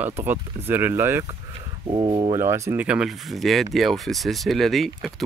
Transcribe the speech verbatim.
اضغط زر اللايك، ولو عايزين نكمل في الفيديوهات دي او في السلسلة دي اكتبوا